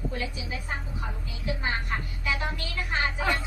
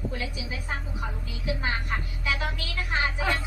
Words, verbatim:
คุณและจึงได้สร้างภูเขาลูกนี้ขึ้นมาค่ะแต่ตอนนี้นะคะอาจจะยัง